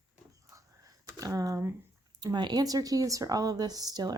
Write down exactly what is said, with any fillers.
Um, my answer keys for all of this still